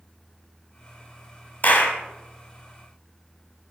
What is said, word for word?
(no speech)